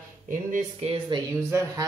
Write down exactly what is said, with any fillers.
In this case, the user has